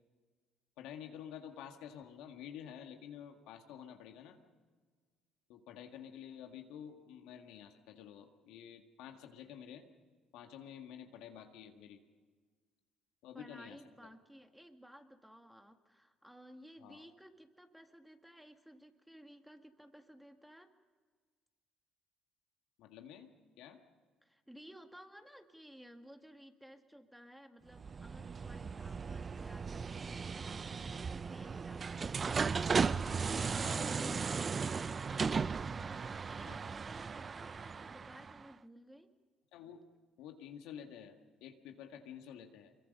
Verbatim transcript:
पढ़ाई नहीं करूंगा तो पास कैसे होऊंगा? मिड है लेकिन पास तो होना पड़ेगा ना। तो पढ़ाई करने के लिए अभी तो मैं नहीं आ सकता। चलो, ये पांच सब्जेक्ट है मेरे, पांचों में मैंने पढ़ाई बाकी है मेरी, तो अभी तो नहीं आ पढ़ाई सकता। बाकी है। एक बात बताओ आप, आ, ये री हाँ, का कितना पैसा देता है? एक सब्जेक्ट के री का कितना पैसा देता है? मतलब में क्या? री होता होगा ना, कि वो जो री टेस्ट होता है, मतलब अगर फॉर एग्जाम्पल कि आज आपने पेपर दिया, री एग्जाम दिया, तो री का कितना पैसा देता है? मैंने कितना तो आपको बताया था, मैं भूल गई। अच्छा, वो वो तीन सौ लेते हैं, एक पेपर का तीन सौ लेते हैं।